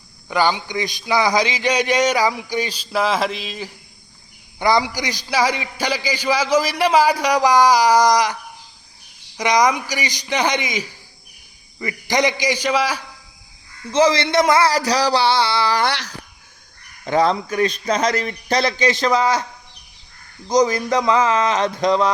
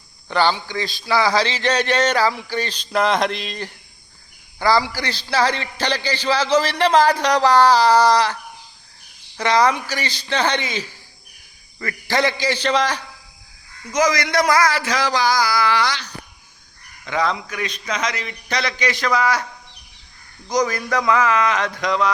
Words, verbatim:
Ramakrishna Hari Jai Jai Ramakrishna Hari. Ramakrishna Hari Vitthal Keshwa Govind Madhava. Ramakrishna Hari Vitthal Keshwa Govind Madhava. Ramakrishna Hari Vitthal Keshwa Govind Madhava.